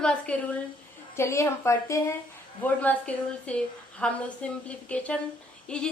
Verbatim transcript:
मास के रूल चलिए हम पढ़ते हैं। बोर्ड मास के रूल से हम लोग सिंप्लीफिकेशन इजी